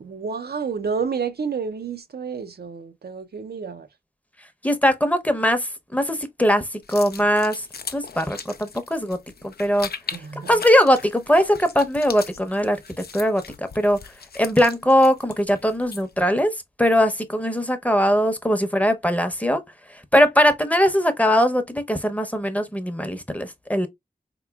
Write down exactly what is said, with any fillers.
Wow, no, mira que no he visto eso. Tengo que mirar. Y está como que más, más así clásico, más, no es barroco, tampoco es gótico, pero capaz medio gótico, puede ser capaz medio gótico, ¿no? De la arquitectura gótica, pero en blanco como que ya tonos neutrales, pero así con esos acabados como si fuera de palacio. Pero para tener esos acabados no tiene que ser más o menos minimalista el,